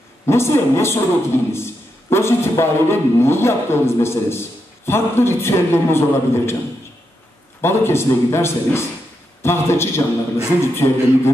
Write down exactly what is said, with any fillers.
Mesele ne söyledi değiliz. Öz itibariyle neyi yaptığımız meselesi. Farklı ritüellerimiz olabilir canlar. Balıkesir'e giderseniz tahtacı canlarımızın ritüellerini görürsünüz.